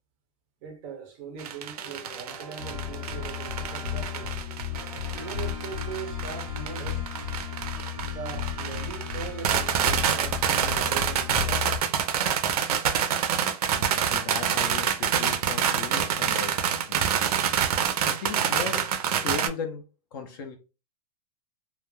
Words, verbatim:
It uh, slowly builds your confidence and gives you a sense of purpose. Even if it is not modest, the learning curve is important for growth in your life. And that awareness begins from early conversations. I think where skills and constant